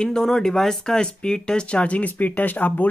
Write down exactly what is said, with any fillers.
इन दोनों डिवाइस का speed test, charging speed test आप बोल